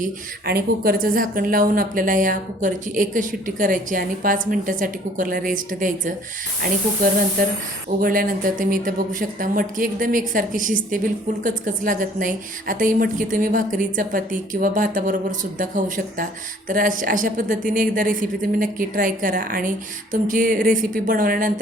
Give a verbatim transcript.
आणि कुकरचं झाकण लावून आपल्याला या कुकरची एकच शिट्टी करायची आणि पाच मिनटासाठी कुकरला रेस्ट द्यायचं. आणि कुकर नंतर उघडल्यानंतर तुम्ही इथं बघू शकता मटकी एकदम एकसारखी शिजते, बिलकुल कचकच लागत नाही. आता ही मटकी तुम्ही भाकरी, चपाती किंवा भाताबरोबर सुद्धा खाऊ शकता. तर अशा अशा पद्धतीने एकदा रेसिपी तुम्ही नक्की ट्राय करा आणि तुमची रेसिपी बनवल्यानंतर